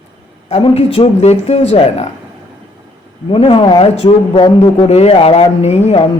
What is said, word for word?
এমনকি চোখ দেখতেও চায় না। মনে হয় চোখ বন্ধ করে আর আর নেই